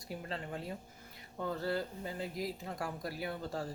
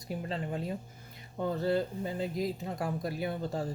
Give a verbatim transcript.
scheme बनाने वाली हूँ और मैंने ये इतना काम कर लिया, मैं बता देती